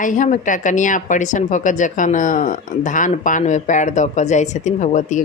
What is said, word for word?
आई हम एकटा कनिया परेशान भऽ कऽ जखन धान पान में पैर दऽ कऽ जाइ छथिन भगवती के